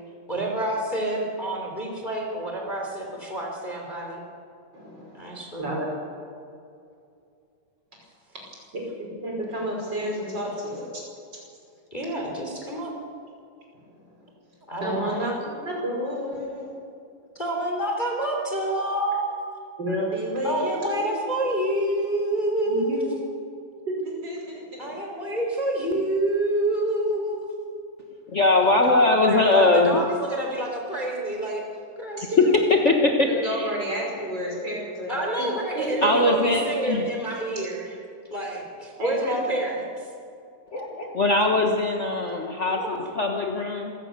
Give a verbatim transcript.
whatever I said on the replay or whatever I said before, I stand by it. I ain't screwed up. You have to come upstairs and talk to us. Yeah, just come on. I don't come on, knock on the door. Come and knock on my door. We'll be waiting. I am waiting for you. I am waiting for you. Y'all, while I was uh, the dog is looking at me like I'm crazy. Like, girl, the dog already asked you where his parents are. I know, right? And I was singing in my ear. Like, where's my parents? When I was in um House's public room.